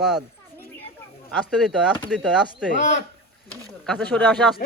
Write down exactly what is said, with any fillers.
আস্তে দিতে হয় আস্তে দিতে হয় আস্তে কাছে সরে আসে আস্তে